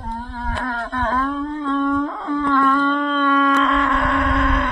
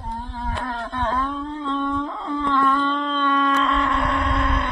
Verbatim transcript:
(no speech)